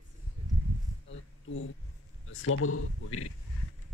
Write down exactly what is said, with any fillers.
ту свободу повірити.